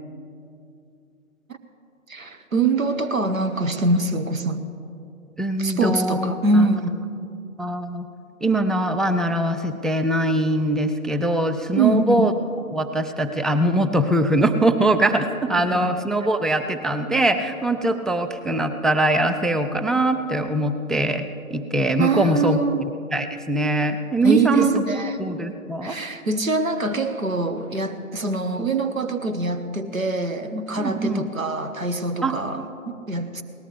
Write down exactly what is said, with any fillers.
運動とかはなんかしてます？お子さん。スポーツとか。うん、あ今のは習わせてないんですけど、スノーボードを私たち、あ、元夫婦の方が、あの、スノーボードやってたんで、もうちょっと大きくなったらやらせようかなって思っていて、向こうもそう思ってみたいですね。みーさんのとこどうですか？うちはなんか結構や、その上の子は特にやってて、空手とか体操とかやって